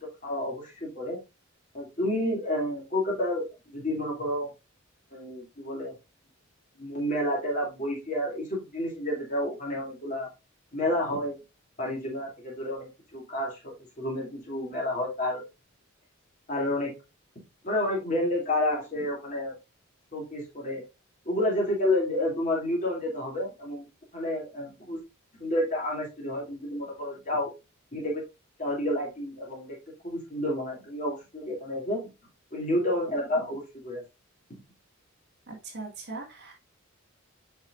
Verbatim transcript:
খাওয়া অবশ্যই পড়ে। আ তুমি অ্যা কলকাতার যদি মনে করো আ কি বলে মেলা-টেলা, বই ফেয়ার এইসব জিনিস যেতে চাও ওখানে অনেকগুলা মেলা হয়। বাণিজ্য মেলা থেকে ধরে অনেক কিছু কার শো শোরুমের কিছু মেলা হয়। কার কারের অনেক মানে অনেক ব্র্যান্ডের কার আসে ওখানে শোপিস করে। ওগুলা যেতে গেলে যে তোমার নিউ টাউন যেতে হবে এবং ওখানে আ খুব সুন্দর একটা আমেজ তৈরি হয়। তুমি যদি মনে করো যাও গিয়ে দেখবে চারদিকে লাইটিং এবং দেখতে খুবই সুন্দর মনে হয়। তুমি অবশ্যই এখানে এসে ওই নিউ টাউন এলাকা অবশ্যই ঘুরে আসবে। আচ্ছা, আচ্ছা।